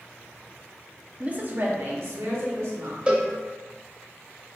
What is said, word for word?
Missus Redbank swears at this mom.